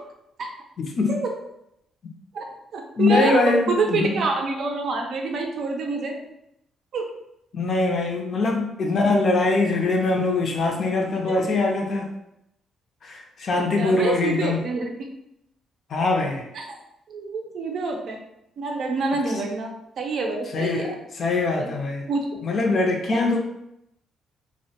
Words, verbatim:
मैं नहीं भाई, खुद पीट के आगे और मैं मान रही थी भाई छोड़ दे मुझे। नहीं भाई, मतलब इतना लड़ाई झगड़े में हम लोग विश्वास नहीं करते, तो ऐसे ही आ गए थे, यार बड़े शांतिपूर्वक सीधे एकदम। होते हैं लड़के। हाँ भाई। सीधे होते हैं, ना लड़ना ना झगड़ना। सही है भाई, सही सही है। सही बात है चल भाई। पूछ। मतलब लड़कियां तो